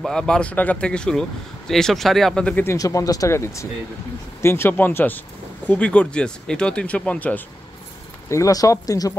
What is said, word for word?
বারোশো টাকা থেকে শুরু। এইসব শাড়ি আপনাদেরকে তিনশো পঞ্চাশ টাকা দিচ্ছি, তিনশো পঞ্চাশ, খুবই গর্জিয়াস। এটাও তিনশো পঞ্চাশ, এগুলো সব তিনশো